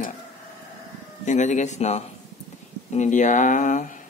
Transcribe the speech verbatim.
Ya enggak sih guys, nah ini dia